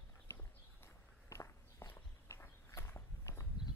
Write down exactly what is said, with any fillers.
(no speech)